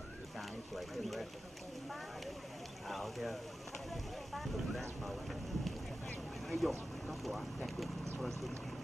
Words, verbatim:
Cái sủi thêm lên. Thảo chưa? Cũng ra màu. Hay dùng các quả cải tiến